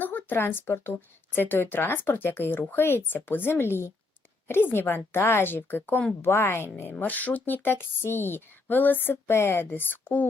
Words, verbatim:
транспорту – це той транспорт, який рухається по землі. Різні вантажівки, комбайни, маршрутні таксі, велосипеди, скутери.